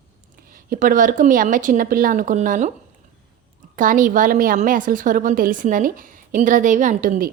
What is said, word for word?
ఇప్పటి వరకు మీ అమ్మాయి చిన్నపిల్ల అనుకున్నాను, కానీ ఇవాళ మీ అమ్మాయి అసలు స్వరూపం తెలిసిందని ఇంద్రాదేవి అంటుంది.